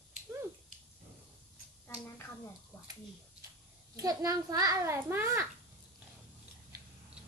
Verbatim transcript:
ตอนนั้นคำใหญ่กว่าพี่เห็ดนางฟ้าอร่อยมาก